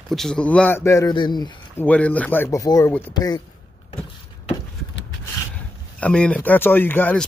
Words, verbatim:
which is a lot better than what it looked like before with the paint. I mean, if that's all you got is